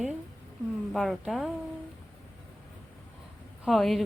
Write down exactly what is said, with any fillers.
বারোটা, হ্যাঁ